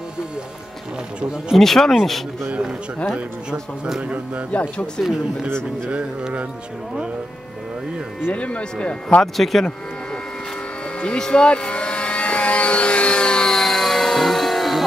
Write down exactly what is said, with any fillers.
İniş var mı iniş? Dayı bir uçak, dayı bir uçak. Sana gönderdim. Ya çok seviyorum ben. Bindire bindire öğrendi şimdi. Bayağı, bayağı iyi yani. İnelim mi Özkaya? Hadi çekelim. İniş var.